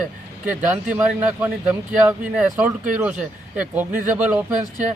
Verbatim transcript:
કે જાનથી મારી નાખવાની ધમકી આપીને એસોલ્ટ કર્યો છે એ કોગ્નિઝેબલ ઓફેન્સ છે